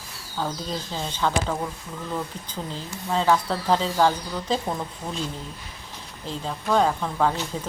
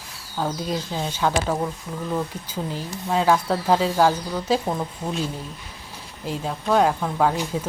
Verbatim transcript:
আর ওদিকে সাদা টগর ফুলগুলো কিচ্ছু নেই, মানে রাস্তার ধারের গাছগুলোতে কোনো ফুলই নেই। এই দেখো এখন বাড়ির ভেতর